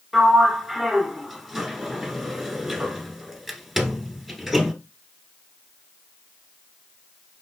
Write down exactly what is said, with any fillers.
Doors closing.